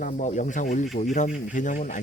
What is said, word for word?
뭐 영상 올리고 이런 개념은 아니.